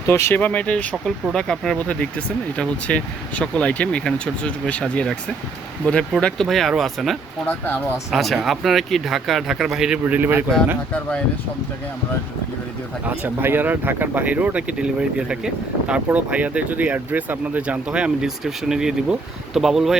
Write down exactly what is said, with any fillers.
তো সেবা ম্যাটের সকল প্রোডাক্ট আপনারা বোধহয় দেখতেছেন, এটা হচ্ছে সকল আইটেম এখানে ছোট ছোট করে সাজিয়ে রাখছে। বোধহয় প্রোডাক্ট তো ভাই আরও আছে না? প্রোডাক্ট আরও আছে। আচ্ছা, আপনারা কি ঢাকা ঢাকার বাইরে ডেলিভারি করেন না? ঢাকার বাইরে সব জায়গায় আমরা ডেলিভারি দিয়ে থাকি। আচ্ছা, ভাইয়ারা ঢাকার বাইরেও ওটাকে ডেলিভারি দিয়ে থাকে। তারপরও ভাইয়াদের যদি অ্যাড্রেস আপনাদের জানতে হয় আমি ডিসক্রিপশনে দিয়ে দিব। তো বাবুল ভাই